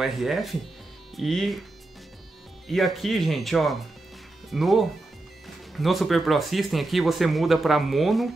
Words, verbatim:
R F. E, e aqui, gente, ó, no, no Super Pro System aqui você muda para mono